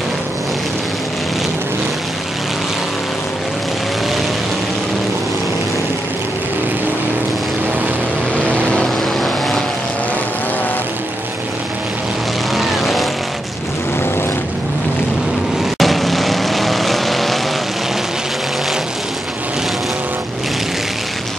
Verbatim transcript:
(no speech)